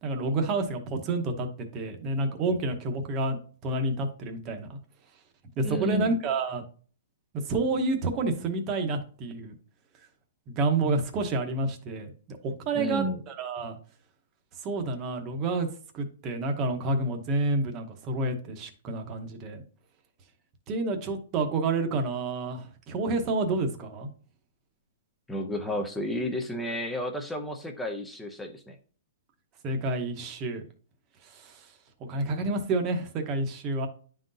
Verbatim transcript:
なんかログハウスがポツンと立ってて、で、なんか大きな巨木が隣に立ってるみたいな。で、そこでなんうん。か、そういうとこに住みたいなっていう願望が少しありまして、で、お金があっうん。たら、そうだな、ログハウス作って中の家具も全部なんか揃えてシックな感じで。っていうのはちょっと憧れるかな。恭平さんはどうですか？ログハウス、いいですね。いや、私はもう世界一周したいですね。世界一周。お金かかりますよね、世界一周は。